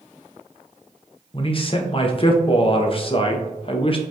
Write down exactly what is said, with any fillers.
When he sent my fifth ball out of sight, I wished